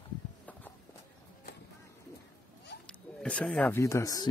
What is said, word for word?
Essa é a vida assim.